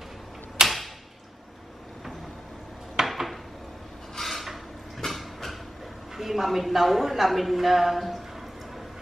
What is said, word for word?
Khi mà mình nấu là mình